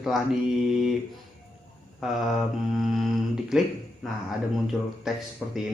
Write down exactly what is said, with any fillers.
setelah di um, diklik, nah ada muncul teks seperti ini.